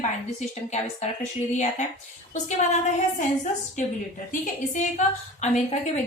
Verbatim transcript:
Binary system के आविष्कारक का श्रेय दिया जाता है। उसके बाद आता है सेंसस टेबुलेटर, ठीक है, इसे एक अमेरिका के